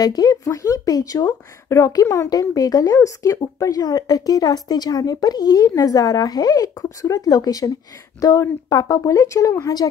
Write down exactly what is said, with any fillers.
लगे। वहीं पे जो रॉकी माउंटेन बेगल है उसके ऊपर जा के रास्ते जाने पर ये नज़ारा है, एक खूबसूरत लोकेशन है। तो पापा बोले चलो वहाँ जा